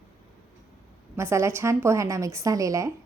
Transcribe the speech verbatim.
मसाला छान पोह्यांना मिक्स झालेला आहे.